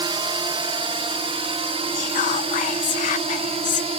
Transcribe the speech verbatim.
It always happens.